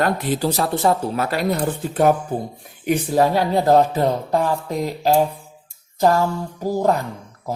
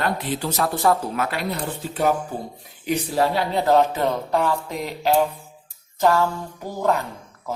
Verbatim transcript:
Dan dihitung satu-satu, maka ini harus digabung. Istilahnya ini adalah delta T F campuran.